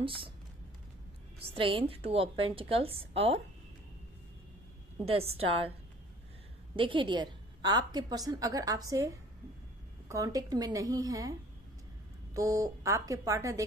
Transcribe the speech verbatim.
strength, two of pentacles और the star। देखिए dear, आपके पर्सन अगर आपसे कांटेक्ट में नहीं है तो आपके पार्टनर